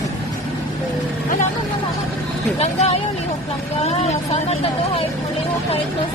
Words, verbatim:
Alam mo naman, langga yun, lihok langga. Sana tatuhay mo, lihok kahit